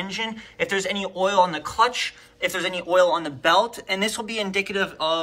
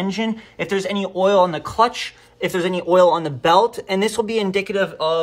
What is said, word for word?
engine, if there's any oil on the clutch, if there's any oil on the belt, and this will be indicative of